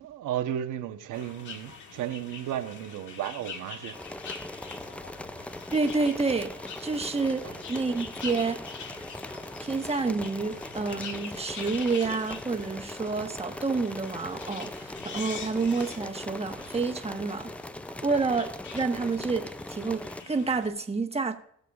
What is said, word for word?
哦，就是那种全年龄全年龄段的那种玩偶吗？是？对对对，就是那一些偏向于嗯食物呀，或者说小动物的玩偶，然后它们摸起来手感非常软，为了让它们去提供更大的情绪价